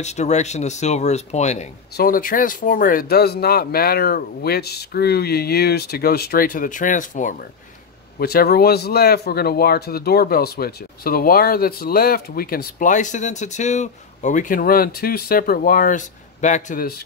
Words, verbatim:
which direction the silver is pointing. So in the transformer, it does not matter which screw you use to go straight to the transformer. Whichever one's left, we're going to wire to the doorbell switches. So the wire that's left, we can splice it into two, or we can run two separate wires back to this